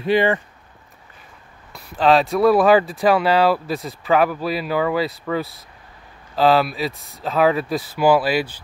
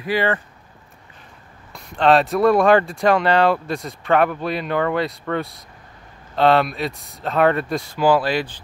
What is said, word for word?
Here, uh, it's a little hard to tell now. This is probably a Norway spruce. Um, it's hard at this small age